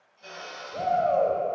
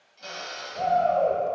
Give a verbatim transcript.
(no speech)